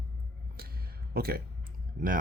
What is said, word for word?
Okay, now